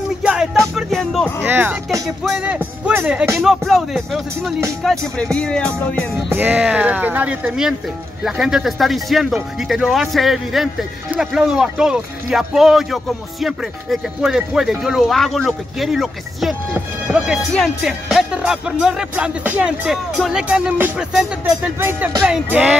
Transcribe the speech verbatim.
Ya está perdiendo. Yeah. Dice que el que puede, puede. El que no aplaude, pero asesino lirical siempre vive aplaudiendo. Yeah. Pero es que nadie te miente. La gente te está diciendo y te lo hace evidente. Yo le aplaudo a todos y apoyo como siempre. El que puede, puede. Yo lo hago lo que quiere y lo que siente. Lo que siente. Este rapper no es resplandeciente. Yo le gané en mi presente desde el veinte veinte. Yeah.